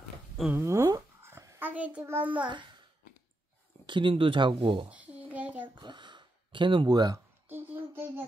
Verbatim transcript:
응? 아기지 마마. 키링도 자고. 키링도 자고. 걔는 뭐야? 키링도 자고.